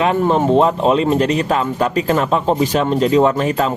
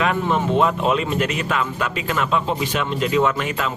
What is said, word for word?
Kan membuat oli menjadi hitam. Tapi kenapa kok bisa menjadi warna hitam?